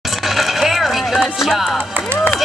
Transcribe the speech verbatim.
Very good job.